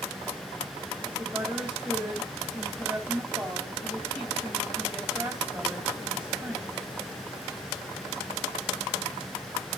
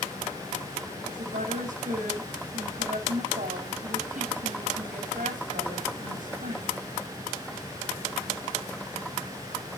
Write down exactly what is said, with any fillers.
The butter is good when put up in the fall, but it can't be used as grass butter in the spring.